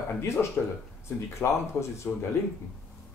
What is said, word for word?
An dieser Stelle sind die klaren Positionen der Linken